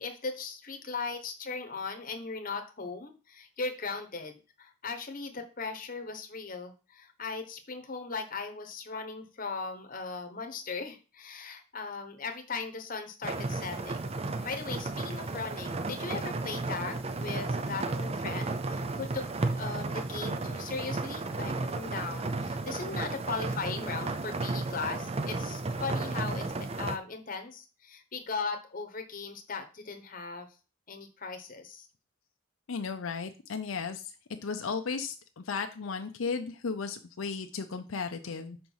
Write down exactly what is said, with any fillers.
If the street lights turn on and you're not home, you're grounded. Actually, the pressure was real. I'd sprint home like I was running from a monster um, every time the sun started setting. By the way, speaking of running, did you ever play tag with that friend who took um, the game too seriously? Like, now, this is not a qualifying round for P E class. It's funny how it's um, intense. We got over games that didn't have any prizes. I know, right? And yes, it was always that one kid who was way too competitive.